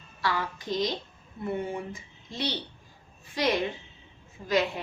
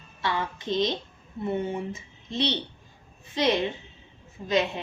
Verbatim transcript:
आंखें मूंद ली। फिर वह